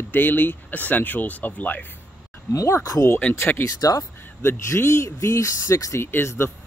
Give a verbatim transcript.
the daily essentials of life. More cool and techie stuff, the G V sixty is the